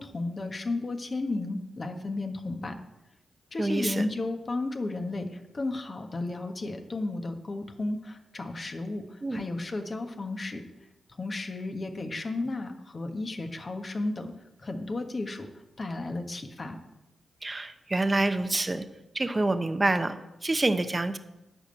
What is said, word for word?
同的声波签名来分辨同伴。这些研究帮助人类更好地了解动物的沟通、找食物，还有社交方式，同时也给声呐和医学超声等很多技术带来了启发。原来如此，这回我明白了，谢谢你的讲解。